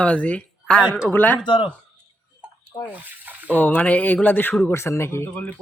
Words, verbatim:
বাজি আর ওগুলা ও মানে এগুলা দিয়ে শুরু করছেন নাকি?